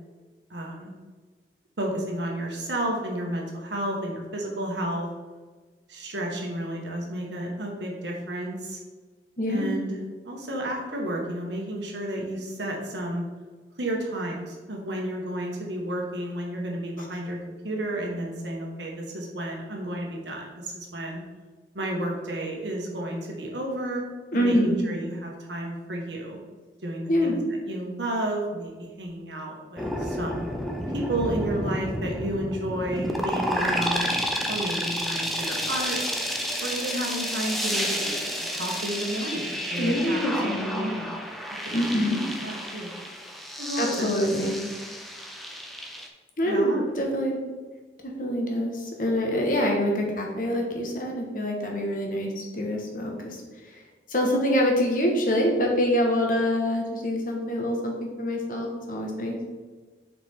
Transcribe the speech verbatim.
um, focusing on yourself and your mental health and your physical health, stretching really does make a, a big difference. Yeah. And also after work, you know, making sure that you set some clear times of when you're going to be working, when you're going to be behind your computer, and then saying, okay, this is when I'm going to be done. This is when my workday is going to be over, and making sure Mhm. you have time for you, doing the Yeah. things that you love, maybe hanging out with some people in your life that you enjoy being around, or making time for your art, or even having time to maybe talk with your mom or chat with Yeah. someone you love. I think that can help that too. Oh, goodness. Absolutely. Yeah, Yeah. definitely definitely does, and I uh, yeah, and like a cafe, like you said, I feel like that'd be really nice to do as well, 'cause it's not something I would do usually, but being able to to do something a little something for myself is always nice.